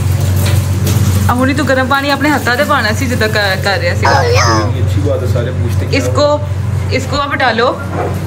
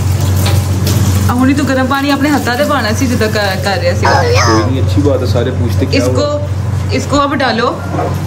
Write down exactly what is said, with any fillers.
हुणी तू गर्म पानी अपने हाथों से पाना सी जिदा कर रहा सी। अच्छी बात है, सारे पूछते इसको इसको अब डालो।